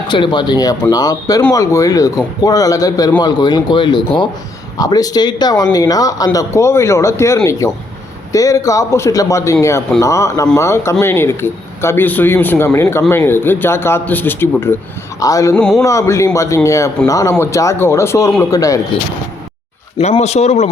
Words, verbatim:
Side பார்த்தீங்க அப்படின்னா பெருமாள் கோயில் இருக்கும். கூடலழகர் பெருமாள் கோயில்னு கோயில் இருக்கும். அப்படியே ஸ்ட்ரெயிட்டாக வந்தீங்கன்னா அந்த கோவிலோட தேர் நிற்கும். தேருக்கு ஆப்போசிட்டில் பார்த்தீங்க அப்படின்னா நம்ம கம்பெனி இருக்குது. கபீர் சுவி மிஷின் கம்பெனின்னு கம்பெனி இருக்குது. Jack artist distributor. அதுலேருந்து மூணாவது பில்டிங் பார்த்தீங்க அப்படின்னா நம்ம ஜாக்கோட ஷோரூம் லொக்கேட் ஆகிருக்கு. நம்ம ஷோரூமில்